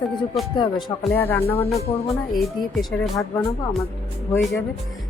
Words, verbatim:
একটা কিছু করতে হবে। সকালে আর রান্না বান্না করবো না, এই দিয়ে প্রেসারে ভাত বানাবো, আমার হয়ে যাবে।